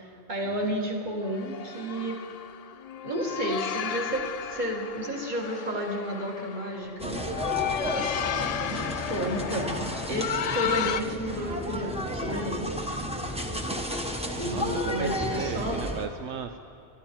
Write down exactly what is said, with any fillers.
Aí ela me indicou um que... Não sei, se um dia você, você... Não sei se você já ouviu falar de Madoka Mágica. Pô, então, esse foi o anime que me deu opinião. Parece uma...